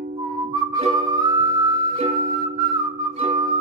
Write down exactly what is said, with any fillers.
(no speech)